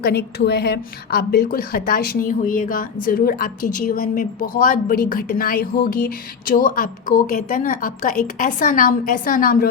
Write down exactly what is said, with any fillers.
Connect हुए हैं, आप बिल्कुल हताश नहीं होइएगा। ज़रूर आपके जीवन में बहुत बड़ी घटनाएं होगी जो आपको कहते हैं ना, आपका एक ऐसा नाम ऐसा नाम